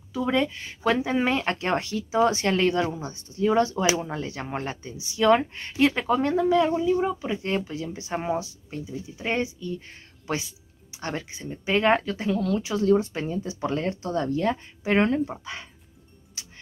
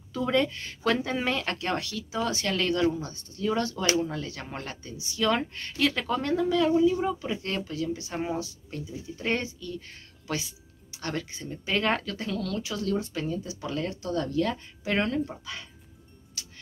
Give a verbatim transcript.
octubre. Cuéntenme aquí abajito si han leído alguno de estos libros o alguno les llamó la atención. Y recomiéndenme algún libro porque pues ya empezamos veinte veintitrés y pues a ver qué se me pega. Yo tengo muchos libros pendientes por leer todavía, pero no importa.